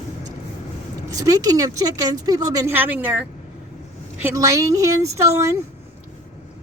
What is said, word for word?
Speaking of chickens, people have been having their laying hens stolen.